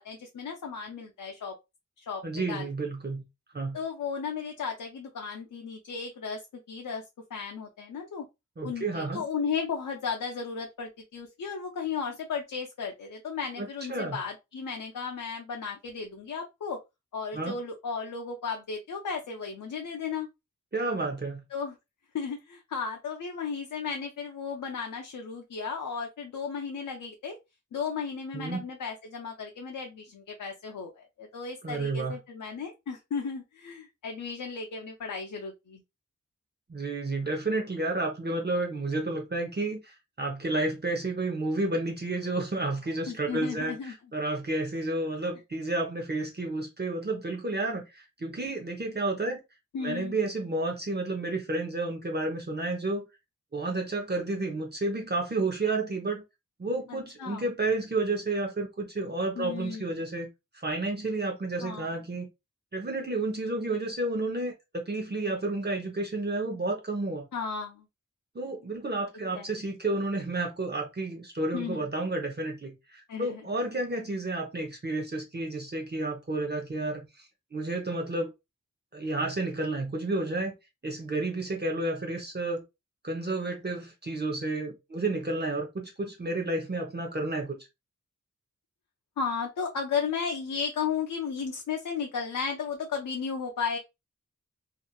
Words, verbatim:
हैं जिसमें ना सामान मिलता है शॉप शॉप पे जी, जी, दाल बिल्कुल। हाँ। तो वो ना मेरे चाचा की दुकान थी नीचे एक रस्क की, रस्क फैन होते हैं ना जो, ओके, हाँ, उनकी। तो हाँ। उन्हें बहुत ज़्यादा ज़रूरत पड़ती थी उसकी और वो कहीं और से परचेज़ करते थे। तो मैंने फिर अच्छा! उनसे बात की, मैंने कहा मैं बना के दे दूँगी आपको और हाँ, जो लो और लोगों को आप देते हो पैसे वही मुझे दे देना। क्या बात है! तो हाँ, तो फिर वहीं से मैंने फिर वो बनाना शुरू किया और फिर दो महीने लगे थे। दो महीने में मैंने हुँ, अपने पैसे जमा करके मेरे एडमिशन के पैसे हो गए थे। तो इस अरे तरीके वाह! से फिर मैंने एडमिशन लेके अपनी पढ़ाई शुरू की। जी, जी, डेफ़िनेटली यार आपके मतलब मुझे तो लगता है कि आपकी लाइफ़ पे ऐसी कोई मूवी बननी चाहिए जो आपकी जो स्ट्रगल्स हैं और आपकी ऐसी जो मतलब चीज़ें आपने फ़ेस की उस पे मतलब बिल्कुल यार क्योंकि देखिए क्या होता है, मैंने हुँ, भी ऐसी बहुत सी मतलब मेरी फ्रेंड्स हैं उनके बारे में सुना है जो बहुत अच्छा करती थी, मुझसे भी काफ़ी होशियार थी बट वो कुछ अच्छा। उनके पेरेंट्स की वज़ह से या फिर कुछ और प्रॉब्लम्स की हुँ, वज़ह से फाइनेंशियली आपने जैसे कहा हाँ, कि डेफ़िनेटली उन चीज़ों की वज़ह से उन्होंने तकलीफ़ ली या फिर उनका एजुकेशन जो है वो बहुत कम हुआ। हाँ, तो बिल्कुल आपके आपसे एग्ज़ैक्टली। सीख के उन्होंने मैं आपको आपकी स्टोरी उनको बताऊँगा डेफ़िनेटली। तो और क्या-क्या चीज़ें आपने एक्सपीरियंसेस की जिससे कि आपको लगा कि यार मुझे तो मतलब यहाँ से निकलना है, कुछ भी हो जाए, इस गरीबी से कह लो या फिर इस कंज़र्वेटिव चीज़ों से मुझे निकलना है और कुछ-कुछ मेरी लाइफ़ में अपना करना है कुछ? हाँ, तो अगर मैं ये कहूँ कि इसमें से निकलना है तो वो तो कभी नहीं हो पाएगा।